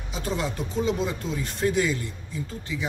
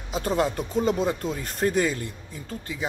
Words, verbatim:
Ha trovato collaboratori fedeli in tutti i